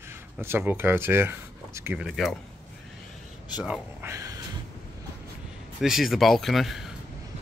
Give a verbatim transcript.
Let's have a look out here. Let's give it a go. So, this is the balcony.